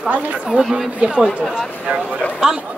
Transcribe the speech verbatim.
Alles wurde gefoltert. Am